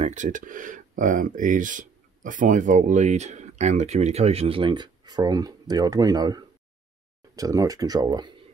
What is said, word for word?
connected um, is a five volt lead and the communications link from the Arduino to the motor controller.